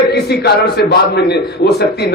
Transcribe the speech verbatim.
किसी कारण से बाद में वो शक्ति